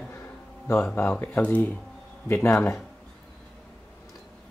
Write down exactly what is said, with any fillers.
Rồi vào cái lờ giê Việt Nam này.